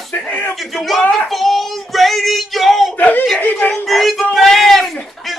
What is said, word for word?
Damn, if you want the phone radio, that's gonna be the best.